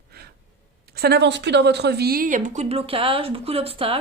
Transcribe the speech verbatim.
Ça n'avance plus dans votre vie, il y a beaucoup de blocages, beaucoup d'obstacles.